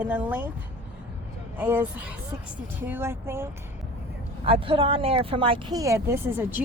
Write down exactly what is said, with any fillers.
And the length is sixty-two, I think. I put on there for my kid, this is a